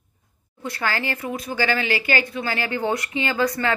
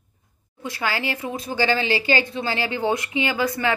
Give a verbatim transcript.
कुछ खाया नहीं है, फ्रूट्स वगैरह मैं लेके आई थी तो मैंने अभी वॉश किए हैं। बस मैं